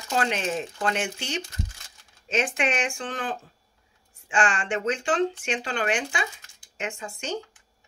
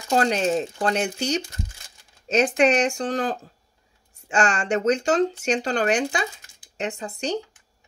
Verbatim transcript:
con el, con el tip. Este es uno uh, de Wilton ciento noventa. Es así.